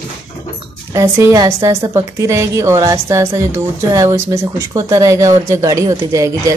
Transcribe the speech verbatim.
ऐसे ही आहिस्ता आहिस्ता पकती रहेगी और आहिस्ता आहिस्ता जो दूध जो है वो इसमें से खुश्क होता रहेगा और जो गाढ़ी होती जाएगी।